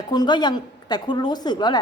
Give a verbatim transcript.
คุณก็ยังแต่คุณรู้สึกแล้วแหละ